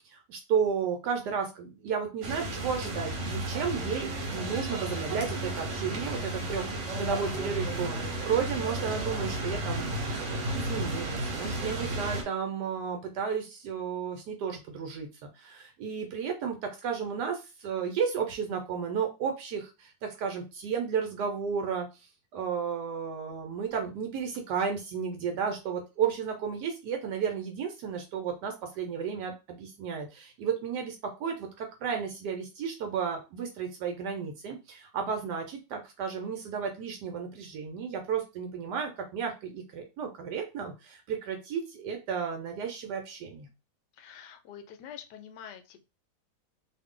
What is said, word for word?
Что каждый раз, как я вот не знаю, чего ожидать, зачем ей нужно возобновлять вот это общение, вот этот трехгодовой перерыв был пройден. Может, она думает, что я там изменилась, может, я не знаю, там, а, пытаюсь, э, с ней тоже подружиться. И при этом, так скажем, у нас, э, есть общие знакомые, но общих, так скажем, тем для разговора, э, мы там не пересекаемся нигде, да, что вот общие знакомые есть, и это, наверное, единственное, что вот нас в последнее время об- объясняет. И вот меня беспокоит, вот как правильно себя вести, чтобы выстроить свои границы, обозначить, так скажем, не создавать лишнего напряжения. Я просто не понимаю, как мягко и кре- ну, корректно прекратить это навязчивое общение. Ой, ты знаешь, понимаю